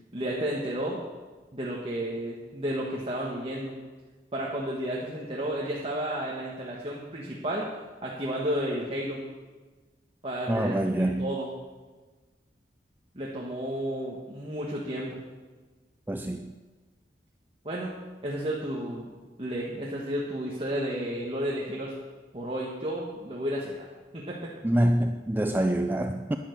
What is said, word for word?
Leah se enteró de lo que, de lo que estaban huyendo. Para cuando el día que se enteró, él ya estaba en la instalación principal activando el Halo para Ah, vaya. tener todo. Le tomó mucho tiempo. Pues sí. Bueno, esa ha sido tu, le, esa ha sido tu historia de Lore de Heroes por hoy. Yo me voy a ir a cenar. Me desayunar.